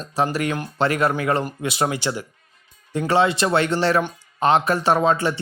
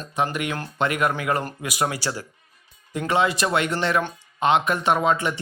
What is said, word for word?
തന്ത്രിയും പരികർമ്മികളും വിശ്രമിച്ചത്. തിങ്കളാഴ്ച വൈകുന്നേരം ആക്കൽ തറവാട്ടിലെത്തി